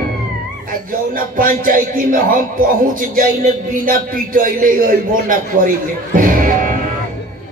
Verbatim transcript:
जौना पंचायती में हम पहुंच जाइले बिना पिटैले अइबो ना करिले।